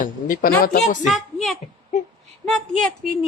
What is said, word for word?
Hindi pa naman tapos eh. Not yet, not yet. Not yet finish.